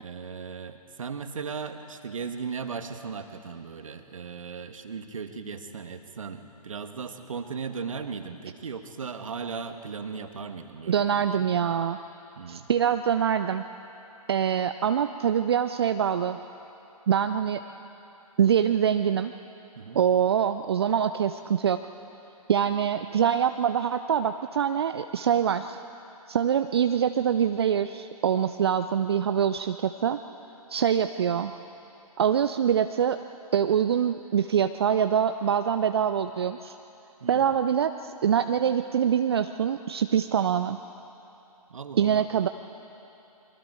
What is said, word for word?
Ee, sen mesela işte gezginliğe başlasan hakikaten böyle ee, işte ülke ülke gezsen etsen biraz daha spontaneye döner miydin peki yoksa hala planını yapar mıydın böyle? Dönerdim ya. Hmm. Biraz dönerdim. Ee, ama tabii biraz şeye bağlı. Ben hani diyelim zenginim. Hı hı. Oo, o zaman okey, sıkıntı yok. Yani plan yapmadan, hatta bak, bir tane şey var. Sanırım EasyJet ya da Wizz Air olması lazım, bir havayolu şirketi. Şey yapıyor. Alıyorsun bileti e, uygun bir fiyata ya da bazen bedava oluyormuş. Hmm. Bedava bilet, ne- nereye gittiğini bilmiyorsun. Sürpriz tamamen. Allah İnene Allah. kadar.